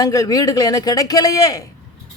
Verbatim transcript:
தங்கள் வீடுகள் எனக்கு கிடைக்கலையே,